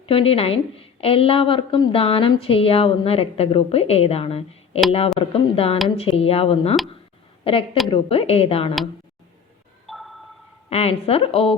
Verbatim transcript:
Twenty nine എല്ലാവർക്കും ദാനം ചെയ്യാവുന്ന രക്തഗ്രൂപ്പ് ഏതാണ്? എല്ലാവർക്കും ദാനം ചെയ്യാവുന്ന രക്തഗ്രൂപ്പ് ഏതാണ്? ആൻസർ ഓ